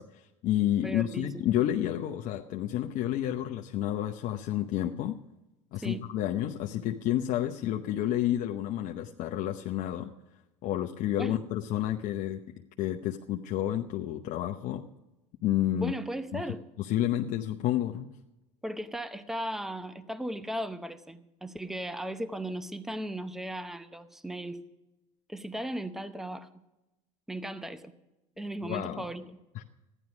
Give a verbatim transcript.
Y no sé, Priorizo. yo leí algo, o sea, te menciono que yo leí algo relacionado a eso hace un tiempo, hace un par Sí. de años, así que quién sabe si lo que yo leí de alguna manera está relacionado o lo escribió alguna Bueno, persona que, que te escuchó en tu trabajo. Mm, bueno, puede ser, posiblemente, supongo. porque está, está, está publicado, me parece. Así que a veces cuando nos citan nos llegan los mails. Te citaron en tal trabajo. Me encanta eso. Es de mis momentos Wow. favoritos.